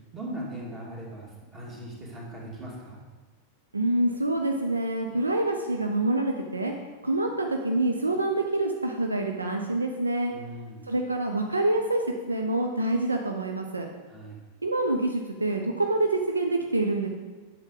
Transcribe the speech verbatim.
どんな点があれば安心して参加できますか？うん、そうですね。プライバシーが守られてて、困った時に相談できるスタッフがいると安心ですうね。そん。れから分かりやすい説明も大事だと思います。はい。今の技術でどこまで実現できているんです